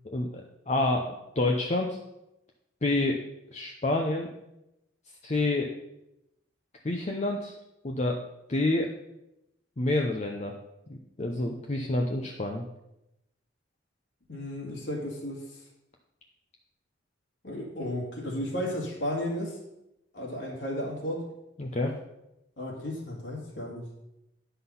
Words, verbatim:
Ähm, A. Deutschland, B. Spanien, C. Griechenland oder D. Mehrere Länder. Also Griechenland und Spanien. Hm, ich sag, es ist. Oh, okay. Also ich weiß, dass Spanien ist, also ein Teil der Antwort, Okay. aber Griechenland weiß ich gar nicht.